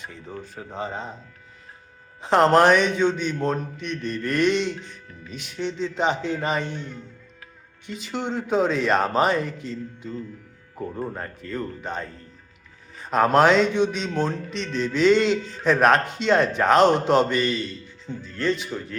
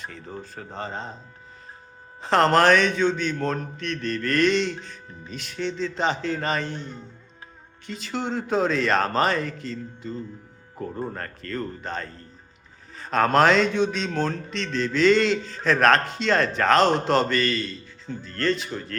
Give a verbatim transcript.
সে দোষ ধরা। আমায় যদি মনটি দেবে নিষেধ তাহে নাই, কিছুর তরে আমায় কিন্তু করো না কেউ দায়ী। আমায় যদি মনটি দেবে রাখিয়া যাও তবে, দিয়েছ যে